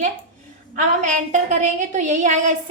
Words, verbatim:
है। अब हम एंटर करेंगे तो यही आएगा। इससे